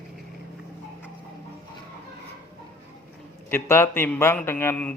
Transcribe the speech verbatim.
Kita timbang dengan